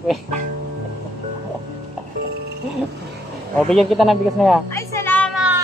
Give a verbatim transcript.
O, bigyan kita ng bigas na yan. Ay, salamat!